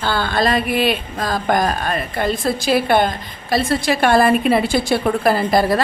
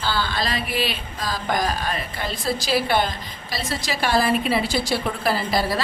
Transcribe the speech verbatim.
అలాగే కలిసి వచ్చే కలిసి వచ్చే కాలానికి నడిచొచ్చే కొడుకు అని అంటారు కదా.